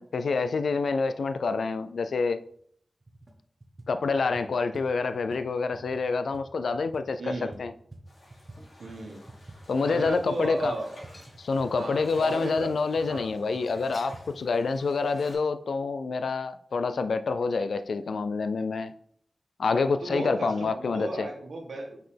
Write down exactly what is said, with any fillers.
किसी ऐसी चीज में इन्वेस्टमेंट कर रहे हैं, जैसे कपड़े ला रहे हैं, क्वालिटी वगैरह फैब्रिक वगैरह सही रहेगा तो हम उसको ज्यादा ही परचेज कर सकते हैं। तो मुझे ज्यादा कपड़े का, सुनो, कपड़े के बारे में ज्यादा नॉलेज नहीं है भाई, अगर आप कुछ गाइडेंस वगैरह दे दो तो मेरा थोड़ा सा बेटर हो जाएगा इस चीज के मामले में, मैं आगे कुछ सही कर पाऊंगा आपकी मदद से। वो